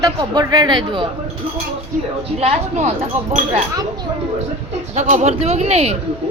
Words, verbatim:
ତା କଭରଟା ହେଇଥିବ ଗ୍ଲାସ୍ ନୁହଁ ତା କଭରଟା ତା କଭର ଥିବ କି ନାଇଁ